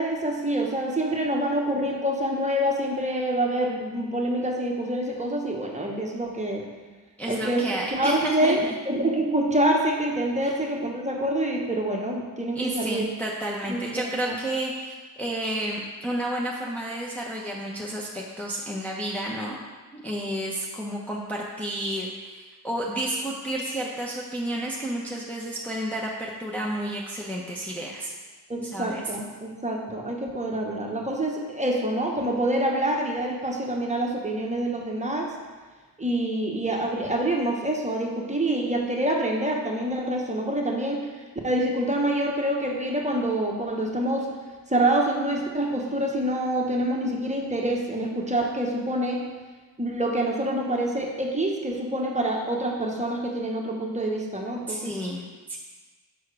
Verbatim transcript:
es así, o sea, siempre nos van a ocurrir cosas nuevas, siempre va a haber polémicas y discusiones y cosas, y bueno, es lo que Es hay lo que que escucharse, hay. hay que escucharse, hay que entenderse, hay que ponerse de acuerdo, y, pero bueno, tienen que Y sí, salir. totalmente. Yo creo que eh, una buena forma de desarrollar muchos aspectos en la vida, ¿no? Es como compartir o discutir ciertas opiniones que muchas veces pueden dar apertura a muy excelentes ideas, Exacto, ¿sabes? exacto, hay que poder hablar. La cosa es eso, ¿no? Como poder hablar y dar espacio también a las opiniones de los demás y, y a abri- abrirnos eso, a discutir y, y a querer aprender también del resto, ¿no? Porque también la dificultad mayor creo que viene cuando, cuando estamos cerrados en nuestras posturas y no tenemos ni siquiera interés en escuchar qué supone lo que a nosotros nos parece X, que supone para otras personas que tienen otro punto de vista, ¿no? Entonces, Sí.